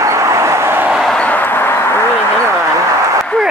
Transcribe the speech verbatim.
We're gonna hit on. We're